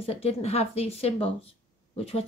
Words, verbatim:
that didn't have these symbols, which were